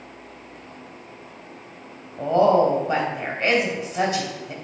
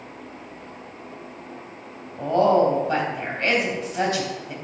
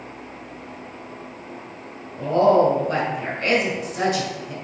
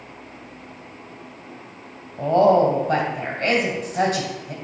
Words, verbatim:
Oh, but there isn't such a thing.